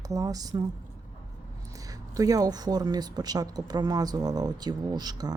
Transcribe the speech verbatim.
Класно. То я у формі спочатку промазувала оті вушка